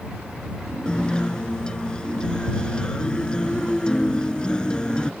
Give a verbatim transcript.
(no speech)